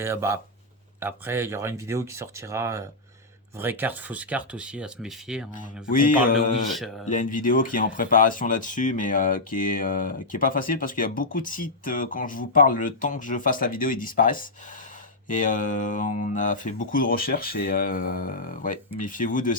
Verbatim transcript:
Et euh, bah, après, il y aura une vidéo qui sortira. euh, vraie carte, fausse carte aussi, à se méfier. Hein, vu qu'on Oui, parle de euh, Wish. euh, il y a une vidéo qui est en préparation là-dessus, mais euh, qui est, euh, qui est pas facile parce qu'il y a beaucoup de sites, euh, quand je vous parle, le temps que je fasse la vidéo, ils disparaissent. Et euh, on a fait beaucoup de recherches et euh, ouais, méfiez-vous de